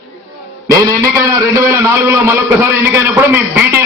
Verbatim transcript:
నేను ఎన్నికైన రెండు వేల నాలుగులో మళ్ళొక్కసారి ఎన్నికైనప్పుడు మీ బీటీ